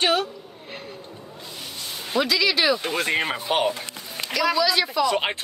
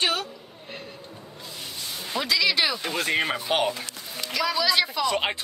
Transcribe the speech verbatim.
do? What did you do? It wasn't even my fault. It was your fault. So I